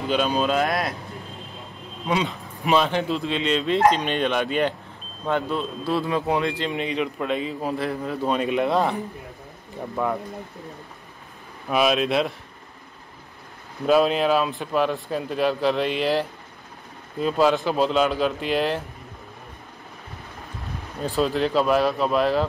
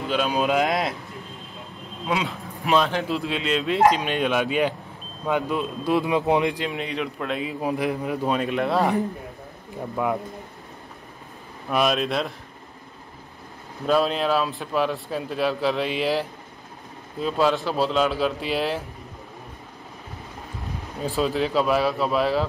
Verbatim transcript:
गर्म हो रहा है। माँ ने दूध के लिए भी चिमनी जला दिया है। माँ दूध में कौन सी चिमनी की जरूरत पड़ेगी, कौन से में धुआं निकलेगा, क्या बात। और इधर ब्राउनी आराम से पारस का इंतज़ार कर रही है क्योंकि पारस का बहुत लाड करती है। ये सोच रही कब आएगा कब आएगा।